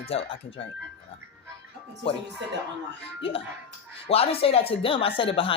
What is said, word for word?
dope, I can drink. You know. Okay, so, so you said that online? Yeah. Well, I didn't say that to them. I said it behind